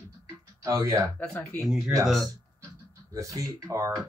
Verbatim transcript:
Oh yeah. That's my feet. And you hear yes. the the feet are